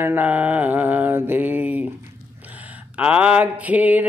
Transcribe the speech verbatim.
आखिर